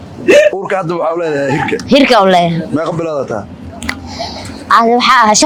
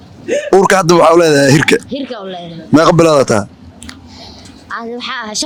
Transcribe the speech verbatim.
uurka hadda waxa uu leeyahay hirka hirka uu leeyahay ma qabilaadata aad waxa